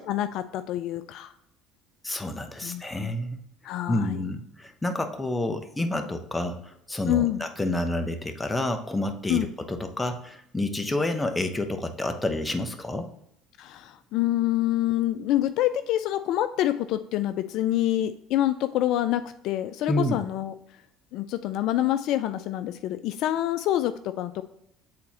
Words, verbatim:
はなかったというか。そうなんですうん。ね。うんうはい。ん。なんかこう、今とか、その、うん。亡くなられてから困ってうん。いることとか、日常への影響とかってあったりしますか？うーん、ね、具体的にその困ってることっていうのは別に今のところはなくて、それこそあうん。の、うん、ちょっと生々しい話なんですけど、遺産相続とかのと